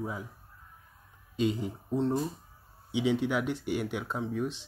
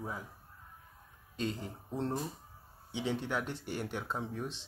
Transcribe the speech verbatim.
igual. Eje uno, identidades e intercambios